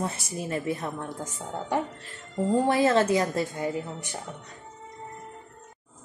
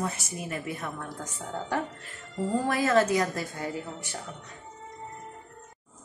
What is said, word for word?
محسنين بها مرضى السرطان، وهما غادي نضيف عليهم ان شاء الله.